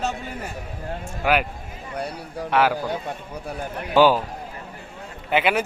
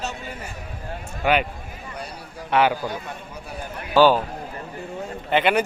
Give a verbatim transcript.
Right ఆరు పళ్ళు. ఎక్కడి నుంచి